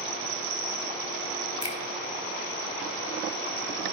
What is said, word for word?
(no speech)